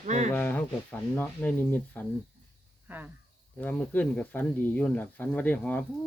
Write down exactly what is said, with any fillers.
เพราะว่าเฮาก็ฝันเนาะในนิมิตฝันค่ะแต่ว่าเมื่อคืนก็ฝันดีอยู่ล่ะฝันว่าได้หอ